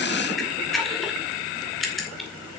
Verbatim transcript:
(no speech)